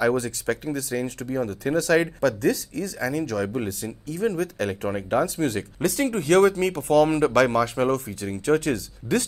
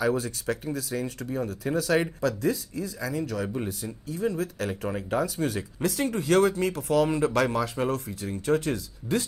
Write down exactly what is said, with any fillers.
I was expecting this range to be on the thinner side, but this is an enjoyable listen even with electronic dance music. Listening to Here With Me performed by Marshmello featuring Churches. This